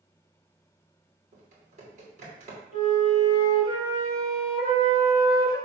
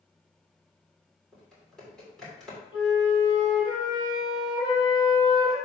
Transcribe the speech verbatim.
(no speech)